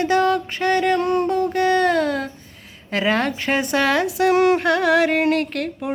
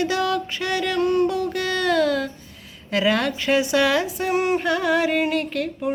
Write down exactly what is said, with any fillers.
దాక్షరంబుగా రాక్షస సంహారిణికి